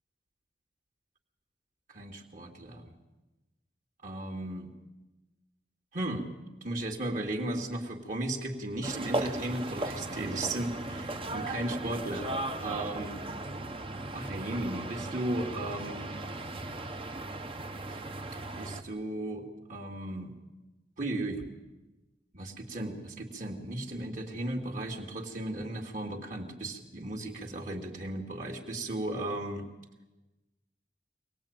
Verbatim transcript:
Kein Sportler. Ähm, hm, jetzt muss ich erst mal überlegen, was es noch für Promis gibt, die nicht im Entertainment-Bereich tätig sind und kein Sportler. Ähm, ach, Herr Jemini, bist du, ähm, bist du, ähm, uiuiui, was gibt's denn, was gibt's denn nicht im Entertainment-Bereich und trotzdem in irgendeiner Form bekannt? Du bist, die Musik ist auch Entertainment-Bereich. Bist du, ähm,